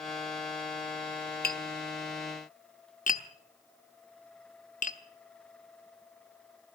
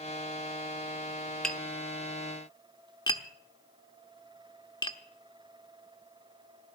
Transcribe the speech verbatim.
(no speech)